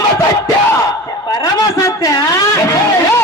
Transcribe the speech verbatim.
ಪರಮ ಸತ್ಯ